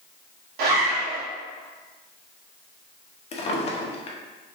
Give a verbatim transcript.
(no speech)